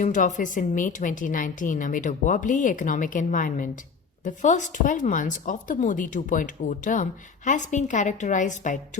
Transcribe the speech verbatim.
assumed office in May twenty nineteen amid a wobbly economic environment. The first twelve months of the Modi two point oh term has been characterized by two